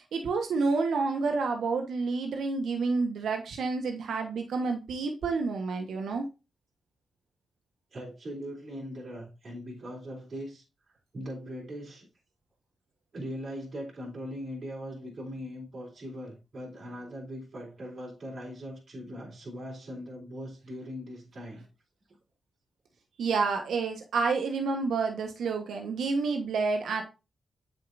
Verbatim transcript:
It was no longer about leading, giving directions. It had become a people movement, you know. Absolutely, Indra. And because of this, the British realized that controlling India was becoming impossible. But another big factor was the rise of Chubha- Subhash Chandra Bose during this time. Yeah, yes, I remember the slogan, give me blood and